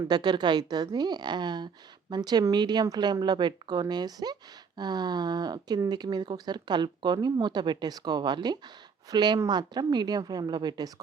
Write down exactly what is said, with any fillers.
దగ్గరకయితది. ఆహ్, మంచిగా మీడియం ఫ్లేమ్‌లో పెట్టుకొనేసి ఆహ్, కిందికి మీదకి ఒకసారి కలుపుకొని మూత పెట్టేసుకోవాలి. ఫ్లేమ్ మాత్రం మీడియం ఫ్లేమ్‌లో పెట్టేసుకో